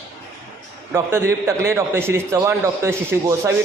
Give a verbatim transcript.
doctor Dilip Takle, doctor Shirish Chavan, doctor Shishir Gosavi,